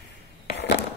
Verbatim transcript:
(no speech)